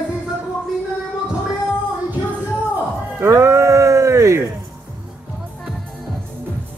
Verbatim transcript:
えーい